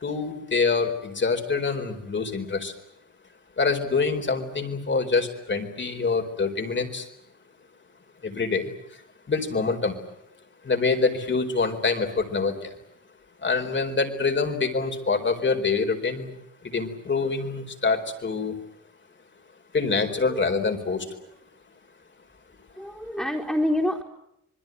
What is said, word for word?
Two, they are exhausted and lose interest. Whereas doing something for just twenty or thirty minutes every day builds momentum in a way that huge one time effort never can. And when that rhythm becomes part of your daily routine, it improving starts to feel natural rather than forced. And and you know